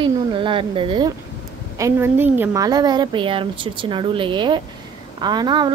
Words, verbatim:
இன்னும் நல்லா இருந்தது. அண்ட் வந்து இங்கே மழை வேறு பெய்ய ஆரம்பிச்சிருச்சு நடுவுலையே. ஆனால்